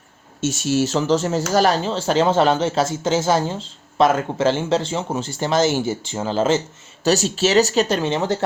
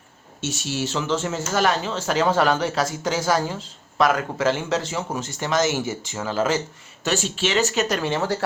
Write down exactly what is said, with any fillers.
Y si son doce meses al año, estaríamos hablando de casi tres años para recuperar la inversión con un sistema de inyección a la red. Entonces, si quieres que terminemos de